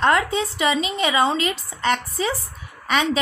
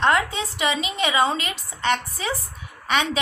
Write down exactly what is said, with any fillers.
Earth is turning around its axis and